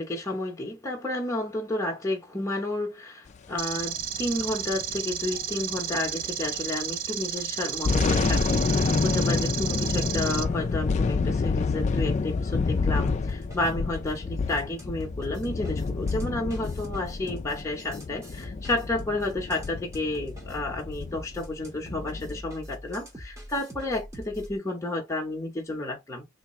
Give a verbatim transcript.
কে সময় দেই। তারপরে আমি অন্তত রাত্রে ঘুমানোর আ তিন ঘন্টা থেকে দুই তিন ঘন্টা আগে থেকে আসলে আমি একটু নিজের সা মতো করে থাকি। হতে পারে যে কোনো কিছু একটা হয়তো আমি কোনো একটা সিরিজের দুই এক টা এপিসোড দেখলাম বা আমি হয়তো আসলে একটু আগেই ঘুমিয়ে পড়লাম নিজেদের জন্য। যেমন আমি হয়তো আসি বাসায় সাত টায়। সাত টার পরে হয়তো সাত টা থেকে আ আমি দশ টা পর্যন্ত সবার সাথে সময় কাটালাম। তারপরে এক থেকে দুই ঘন্টা হয়তো আমি নিজের জন্য রাখলাম।